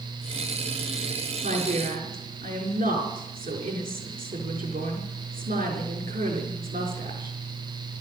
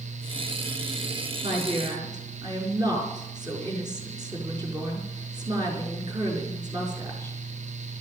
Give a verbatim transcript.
My dear aunt, I am not so innocent, said Winterbourne, smiling and curling his moustache.